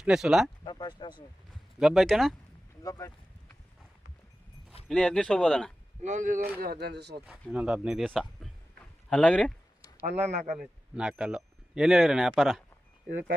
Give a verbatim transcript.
నెసులా గబ్బ అయితేనా ಇನ್ನು ಎರಡು ದಿವಸ ಹೋಗ್ಬೋದಣ್ಣ ಇನ್ನೊಂದು ಇದೊಂದು ಹದಿನೈದು ದಿವಸ ಹೋಗ್ತದೆ ಇನ್ನೊಂದು ಹದಿನೈದು ದಿವಸ ಅಲ್ಲಾಗ್ರಿ ಅಲ್ಲ ನಾಲ್ಕಲ್ಲ ನಾಲ್ಕಲ್ಲು ಏನು ಹೇಳಿರಣ್ಣ ವ್ಯಾಪಾರ ಇದಕ್ಕೆ